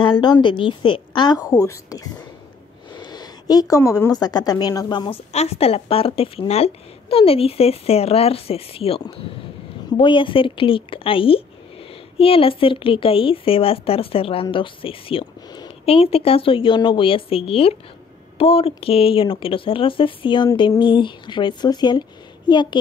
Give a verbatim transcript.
donde dice ajustes. Y como vemos acá también nos vamos hasta la parte final donde dice cerrar sesión. Voy a hacer clic ahí y al hacer clic ahí se va a estar cerrando sesión. En este caso yo no voy a seguir porque yo no quiero cerrar sesión de mi red social, ya que